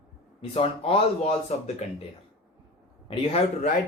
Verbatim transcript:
means on all walls of the container. And you have to write